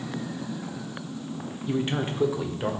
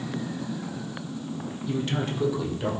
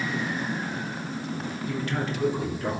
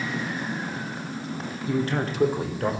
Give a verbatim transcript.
You returned quickly, dark.